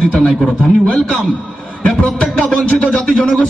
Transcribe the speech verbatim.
নাই করতাম। আপনি ওয়েলকাম। প্রত্যেকটা বঞ্চিত জাতি জনগোষ্ঠী